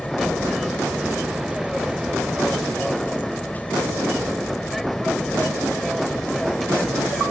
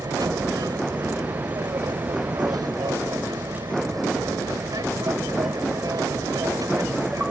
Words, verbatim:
(no speech)